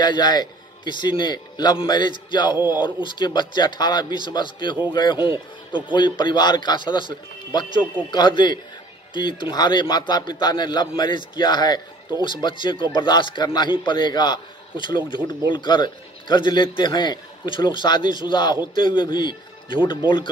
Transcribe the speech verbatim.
किया जाए, किसी ने लव मैरिज किया हो और उसके बच्चे अठारह बीस वर्ष के हो गए हों तो कोई परिवार का सदस्य बच्चों को कह दे कि तुम्हारे माता पिता ने लव मैरिज किया है तो उस बच्चे को बर्दाश्त करना ही पड़ेगा। कुछ लोग झूठ बोलकर कर्ज लेते हैं, कुछ लोग शादीशुदा होते हुए भी झूठ बोलकर